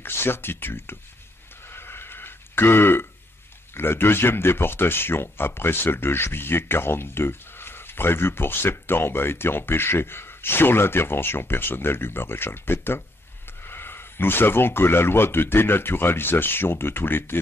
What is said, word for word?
certitude que la deuxième déportation, après celle de juillet quarante-deux, prévue pour septembre, a été empêchée sur l'intervention personnelle du maréchal Pétain. Nous savons que la loi de dénaturalisation de tous les